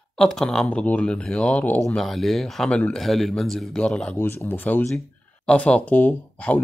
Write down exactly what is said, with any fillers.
أتقن عمرو دور الانهيار وأغمى عليه. حملوا الأهالي المنزل الجارة العجوز أم فوزي، أفاقوه وحاولوا